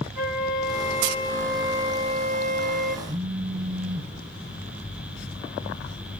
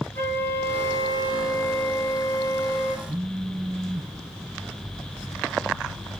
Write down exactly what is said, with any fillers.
(no speech)